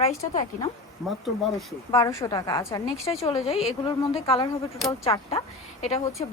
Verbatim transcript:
প্রাইসটা তো একই না, মাত্র বারোশো বারোশো টাকা। আচ্ছা নেক্সটে চলে যাই, এগুলোর মধ্যে কালার হবে টোটাল চারটা। এটা হচ্ছে